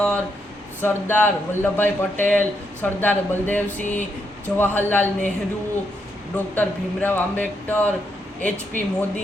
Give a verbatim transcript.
Sardar Vallabhbhai Patel, Sardar Baldevsinh, Jawaharlal Nehru, doctor Bhimrao Ambedkar, H P Modi